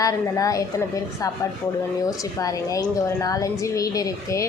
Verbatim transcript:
இருந்தேன்னா எத்தனை பேருக்கு சாப்பாடு போடுவேன்னு யோசிச்சு பாருங்கள். இங்கே ஒரு நாலஞ்சு வீடு இருக்குது.